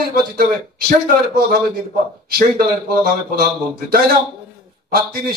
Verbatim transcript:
নির্বাচিত হবে সেই দলের প্রধান হবে নির্বাচন, সেই দলের প্রধান হবে প্রধানমন্ত্রী, তাই না? আর তিনি